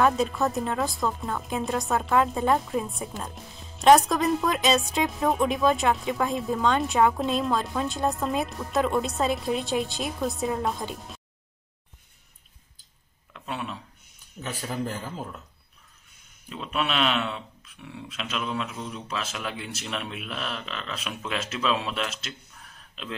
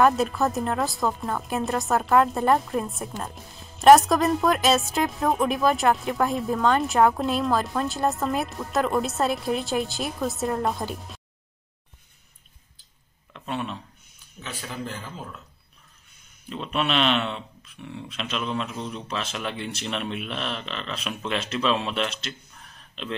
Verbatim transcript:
दीर्घ दिन स्वप्न केंद्र सरकार देला ग्रीन सिग्नल। राजगोविंदपुर एयरस्ट्रिप उड़िब यात्रीवाही विमान जहां नहीं मयूरभंज जिला समेत उत्तर ओडिशा रे खेली जाइछि खुशीर लहरी। आपन नाम घासीराम बेहरा मोरडा। बर्तमान सेंट्रल गवर्नमेंट को जो पास है ग्रीन सिग्नल मिलला आसन पूरा एसटीप मदर एसटीप